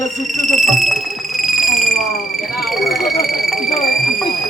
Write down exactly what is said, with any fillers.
சுத்துது.